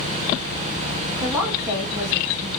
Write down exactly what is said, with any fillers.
The long fade was